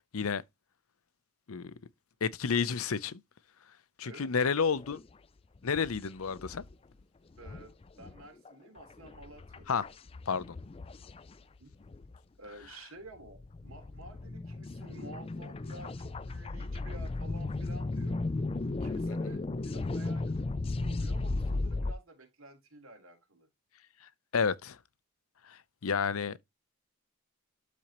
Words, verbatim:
Yine e, etkileyici bir seçim. Çünkü Evet. nereli oldun? Nereliydin bu arada sen? Ee, Ben Mersinliyim. Aslen Malatyalıyım. Ha, pardon. Ee, şey ama Ma Mardin'in kimisi muhafazakar, çok büyüleyici bir yer falan filan diyor. Kimisi de biraz hayal diyor ama bu sanırım biraz da beklentiyle alakalı. Evet. Yani